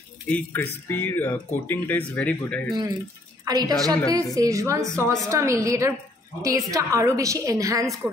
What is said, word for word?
এই crispy কোটিংটা is very good. আর এটার সাথে শেজওয়ান সসটা মিলিয়ে এটার টেস্টটা আরও বেশি এনহ্যান্স করে